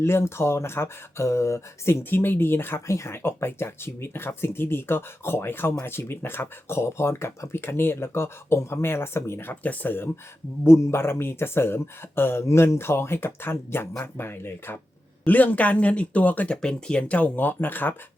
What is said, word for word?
เรื่องทองนะครับเอ่อสิ่งที่ไม่ดีนะครับให้หายออกไปจากชีวิตนะครับสิ่งที่ดีก็ขอให้เข้ามาชีวิตนะครับขอพรกับพระพิฆเนศแล้วก็องค์พระแม่ลักษมีนะครับจะเสริมบุญบารมีจะเสริมเอ่อเงินทองให้กับท่านอย่างมากมายเลยครับเรื่องการเงินอีกตัวก็จะเป็นเทียนเจ้าเงาะนะครับ